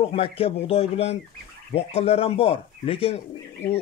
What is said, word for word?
Makka bug'doy bilan boqqanlar ham bor, lekin u